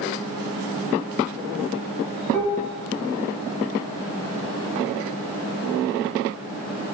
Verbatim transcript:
(no speech)